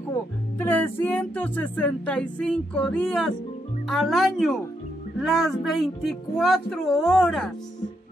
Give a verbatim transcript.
trescientos sesenta y cinco días al año, las veinticuatro horas.